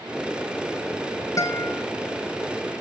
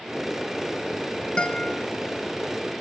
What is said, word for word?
(no speech)